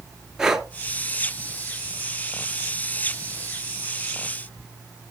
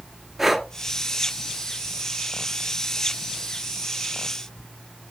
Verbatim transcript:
(no speech)